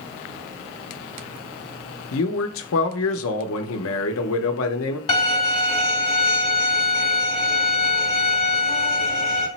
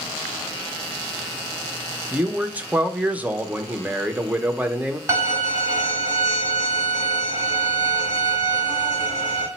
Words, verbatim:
You were twelve years old when he married a widow by the name of...